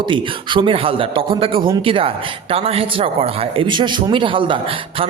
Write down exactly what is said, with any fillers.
সমীর হালদার, তখন তাকে হুমকি দেওয়া টানা হেঁচড়াও করা হয়। এ বিষয়ে সমীর হালদার থানা